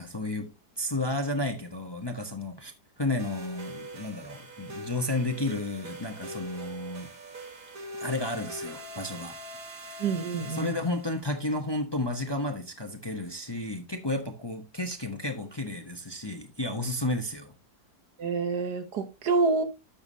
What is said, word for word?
そういうツアーじゃないけど、なんかその船のなんだろう乗船できるなんかそのあれがあるんですよ、場所が。うんうんうん、それで本当に滝の本当間近まで近づけるし、結構やっぱこう景色も結構綺麗ですし、いやおすすめですよ。えー、国境